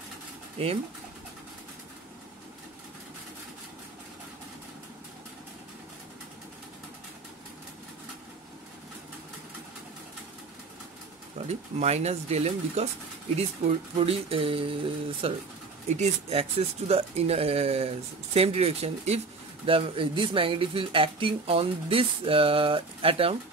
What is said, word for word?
M sorry minus del M because it is produce uh, sorry it is access to the in uh, same direction. If the uh, this magnetic field acting on this uh, atom,